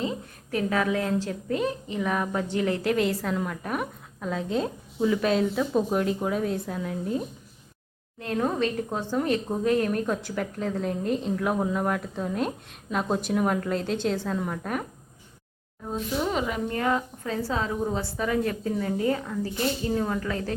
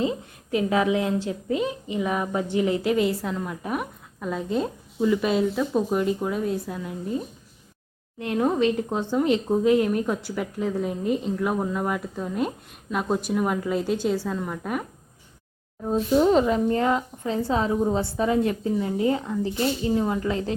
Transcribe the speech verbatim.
తింటారులే అని చెప్పి ఇలా బజ్జీలు అయితే వేసానమాట. అలాగే ఉల్లిపాయలతో పకోడీ కూడా వేసానండి. నేను వీటి కోసం ఎక్కువగా ఏమీ ఖర్చు పెట్టలేదులేండి, ఇంట్లో ఉన్న వాటితోనే నాకు వచ్చిన వంటలు అయితే చేశానమాట. రోజు రమ్య ఫ్రెండ్స్ ఆరుగురు వస్తారని చెప్పిందండి, అందుకే ఇన్ని వంటలు అయితే